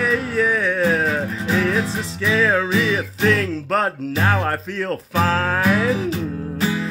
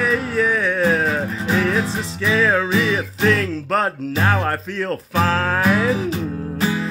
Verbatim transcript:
Yeah, it's a scary thing, but now I feel fine.